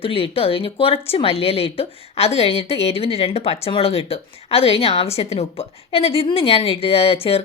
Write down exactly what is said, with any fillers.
തുള്ളി ഇട്ടു. അത് കഴിഞ്ഞ് കുറച്ച് മല്ലിയില ഇട്ടു. അത് കഴിഞ്ഞിട്ട് എരിവിന് രണ്ട് പച്ചമുളക് ഇട്ടു. അത് കഴിഞ്ഞ് ആവശ്യത്തിന് ഉപ്പ്. എന്നിട്ട് ഇന്ന് ഞാൻ ചേർ